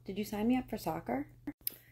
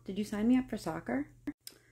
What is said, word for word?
Did you sign me up for soccer?